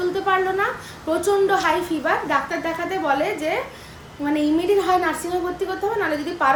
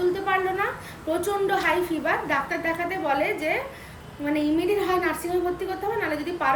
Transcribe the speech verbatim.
বলতে পারলো না, প্রচণ্ড হাই ফিভার। ডাক্তার দেখাতে বলে যে মানে ইমিডিয়েট হয় নার্সিংহোমে ভর্তি করতে হবে, নাহলে যদি পারো